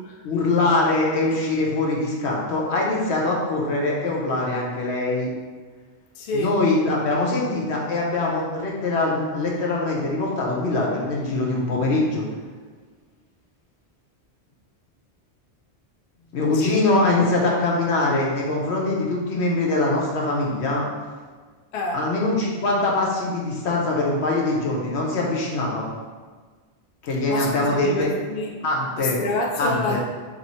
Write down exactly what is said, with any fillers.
urlare e uscire fuori di scatto, ha iniziato a correre e urlare anche lei. Sì. Noi l'abbiamo sentita e abbiamo letteral, letteralmente riportato il villaggio nel giro di un pomeriggio. Mio cugino ha iniziato a camminare nei confronti di tutti i membri della nostra famiglia, eh. almeno un cinquanta passi di distanza per un paio di giorni, non si avvicinava. Che gliene abbiamo detto, Hunter, Hunter.